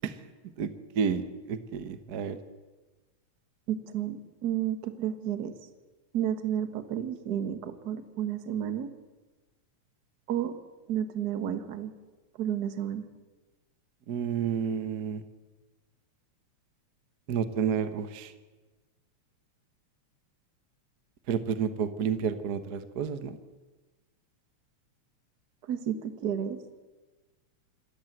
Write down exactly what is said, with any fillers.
Okey, okey, a ver. ¿Y tú, mm, qué prefieres? ¿No tener papel higiénico por una semana o no tener wifi por una semana? Mm, no tener, uy, pero pues me puedo limpiar con otras cosas, ¿no? Pues si tú quieres.